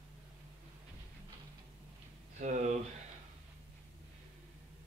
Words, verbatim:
So